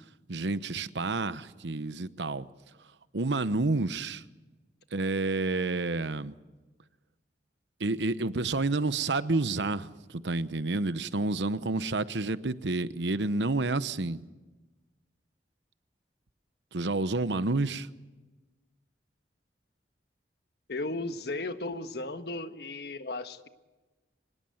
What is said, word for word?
GenteSparks e tal. O Manus, é... e, e, o pessoal ainda não sabe usar, tu tá entendendo? Eles estão usando como chat G P T, e ele não é assim. Tu já usou o Manus? Eu usei, eu estou usando, e eu acho que